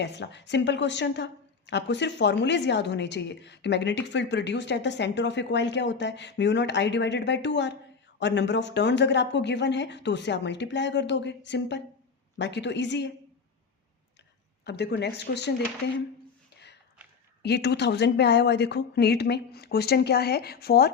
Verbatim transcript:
Tesla. Simple question था, आपको सिर्फ फॉर्मूलेज याद होने चाहिए कि magnetic field produced at the centre of A coil क्या होता है, mu not I divided by two are, और नंबर ऑफ टर्न्स अगर आपको गिवन है तो उससे आप मल्टीप्लाई कर दोगे, सिंपल, बाकी तो ईजी है। अब देखो नेक्स्ट क्वेश्चन देखते हैं, ये टू थाउजेंड में आया हुआ है, देखो नीट में क्वेश्चन क्या है, फॉर